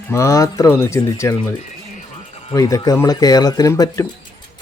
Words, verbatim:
മാത്രം ഒന്ന് ചിന്തിച്ചാൽ മതി. അപ്പോൾ ഇതൊക്കെ നമ്മളെ കേരളത്തിനും പറ്റും,